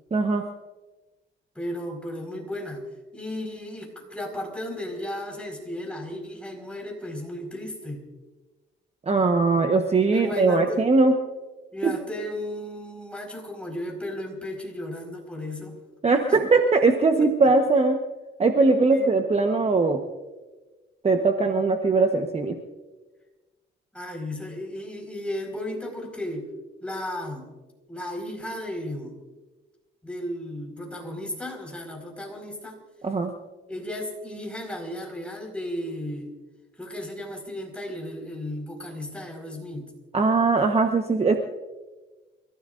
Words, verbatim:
Ajá. pero, pero es muy buena. Y, y la parte donde él ya se despide de la hija y muere, pues es muy triste. Ah, yo sí, me Imagínate, imagino. imagínate un macho como yo de pelo en pecho y llorando por eso. Es que así pasa. Hay películas que de plano te tocan una fibra sensible. Ay, esa- y, y- y es bonita porque la, la hija de, del protagonista, o sea, la protagonista, Ajá. ella es hija en la vida real de, creo que él se llama Steven Tyler, el, el vocalista de Aerosmith. Ah, ajá, sí, sí, sí.